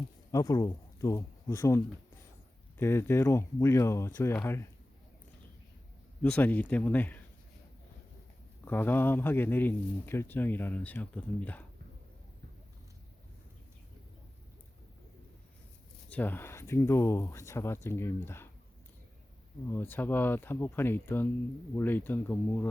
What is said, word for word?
앞으로 또 후손 대대로 물려줘야 할 유산이기 때문에 과감하게 내린 결정이라는 생각도 듭니다. 자, 등도 차밭 전경입니다. 어, 차밭 한복판에 있던 원래 있던 건물은